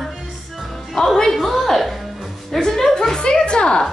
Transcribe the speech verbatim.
Oh wait, look! There's a note from Santa!